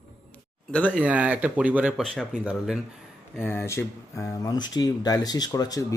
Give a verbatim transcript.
দাদা, একটা পরিবারের পাশে আপনি দাঁড়ালেন, সেই মানুষটি ডায়ালিসিস করাচ্ছে